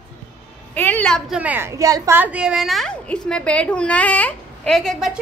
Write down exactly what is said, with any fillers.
इन लफ्ज में ये अल्फाज दिए हुए ना, इसमें बे ढूंढना है। एक एक बच्चे